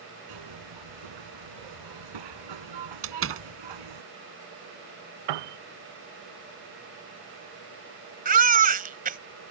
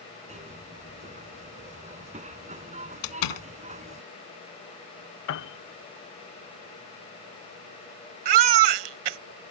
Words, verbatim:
(no speech)